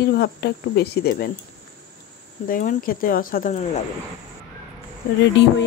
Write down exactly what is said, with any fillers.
চিনির ভাবটা একটু বেশি দেবেন, দেখবেন খেতে অসাধারণ লাগবে। রেডি হয়ে